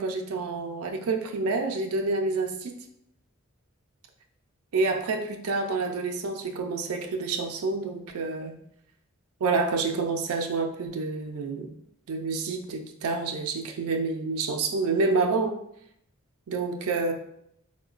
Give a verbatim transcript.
Quand j'étais en à l'école primaire, j'ai donné à mes instits et après plus tard dans l'adolescence, j'ai commencé à écrire des chansons donc heu, voilà, quand j'ai commencé à jouer un peu de de musique, de guitare, j'ai j'écrivais mes mes chansons, mais même avant. Donc heu